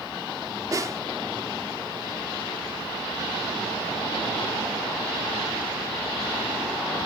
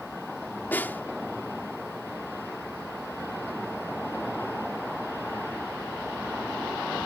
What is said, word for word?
(no speech)